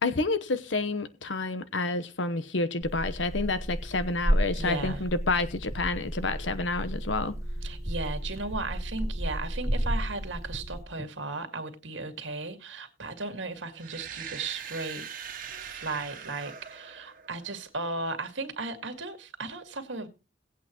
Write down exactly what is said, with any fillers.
I think it's the same time as from here to Dubai. So I think that's like seven hours. So yeah. I think from Dubai to Japan, it's about seven hours as well. Yeah, do you know what? I think, yeah, I think if I had like a stopover, I would be okay. But I don't know if I can just do the straight flight. Like, I just, uh, I think I, I don't, I don't suffer